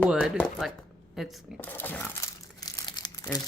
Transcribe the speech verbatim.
wood, like it's, you know, there's